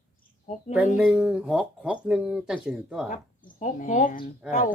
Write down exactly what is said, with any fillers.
เป็นหนึ่งหกหกหนึ่งจังสี่ตัวหกหกเก้า